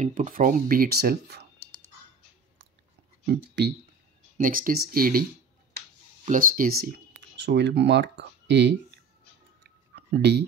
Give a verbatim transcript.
input from B itself, B. Next is A D plus A C. So we'll mark A, D,